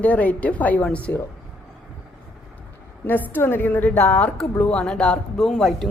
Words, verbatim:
ഇതിൻ്റെ rate five one zero. Next വന്നിരിക്കുന്നത് ഒരു ഡാർക്ക് ബ്ലൂ ആണ്. ഡാർക്ക് ബ്ലൂവും വൈറ്റും